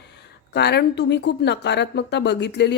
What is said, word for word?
कारण तुम्ही खूप नकारात्मकता बघितलेली